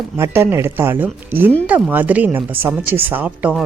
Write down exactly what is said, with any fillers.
mutton எடுத்தாலும் இந்த மாதிரி நம்ம சமைச்சு சாப்பிட்டோம்